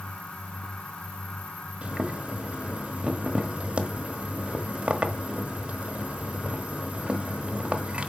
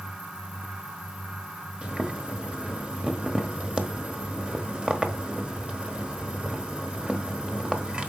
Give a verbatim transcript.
(no speech)